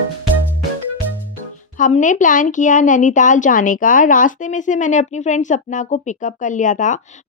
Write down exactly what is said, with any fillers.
हमने प्लान किया नैनीताल जाने का। रास्ते में से मैंने अपनी फ्रेंड सपना को पिकअप कर लिया था।